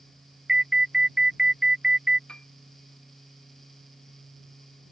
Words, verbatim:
(no speech)